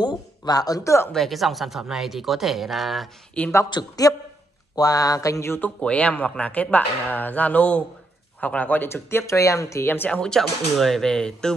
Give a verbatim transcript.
và ấn tượng về cái dòng sản phẩm này thì có thể là inbox trực tiếp qua kênh YouTube của em, hoặc là kết bạn Zalo, hoặc là gọi điện trực tiếp cho em thì em sẽ hỗ trợ mọi người về tư